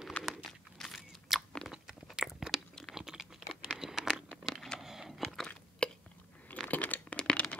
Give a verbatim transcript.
(no speech)